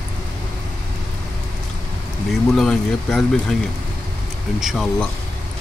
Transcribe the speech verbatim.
नींबू लगाएंगे, प्याज भी खाएंगे इंशाअल्लाह।